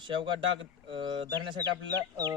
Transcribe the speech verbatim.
शेवगा डाग धरण्यासाठी आपल्याला